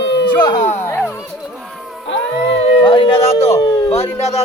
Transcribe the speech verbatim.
Bari na dato, bari na dato.